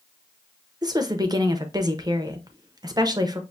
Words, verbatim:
This was the beginning of a busy period, especially for